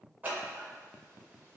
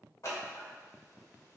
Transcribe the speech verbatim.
(no speech)